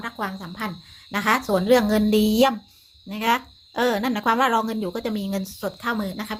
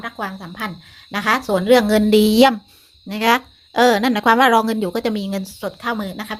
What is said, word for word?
รักความสัมพันธ์นะคะส่วนเรื่องเงินดีเยี่ยมนะคะเออนั่นหมายความว่ารอเงินอยู่ก็จะมีเงินสดเข้ามือนะคะ